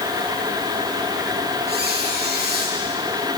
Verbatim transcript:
(no speech)